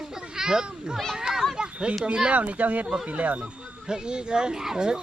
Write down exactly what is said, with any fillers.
เฮ็ดปีปีแล้วนี่เจ้าเฮ็ดบ่ปีแล้วนี่เฮ็ดอีกเลย